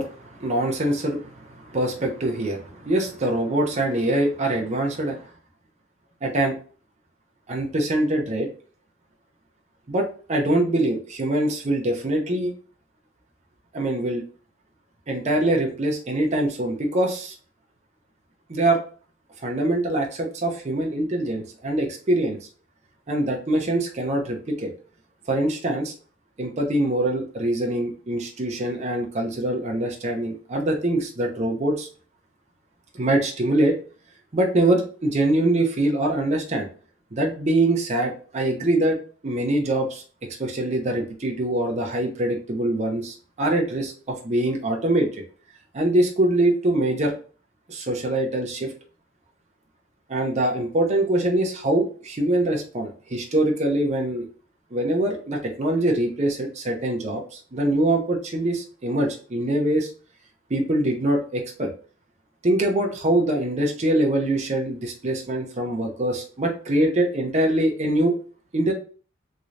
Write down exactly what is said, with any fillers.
nonsense perspective here. Yes, the robots and A I are advanced at an unprecedented rate, but I don't believe humans will definitely, I mean, will entirely replace anytime soon because they are fundamental aspects of human intelligence and experience, and that machines cannot replicate. For instance, empathy, moral reasoning, institution, and cultural understanding are the things that robots might stimulate but never genuinely feel or understand. That being said, I agree that many jobs, especially the repetitive or the high predictable ones, are at risk of being automated, and this could lead to major societal shift. And the important question is how human respond. Historically, when whenever the technology replaces certain jobs, the new opportunities emerge in a ways people did not expect. Think about how the industrial evolution displacement from workers but created entirely a new industry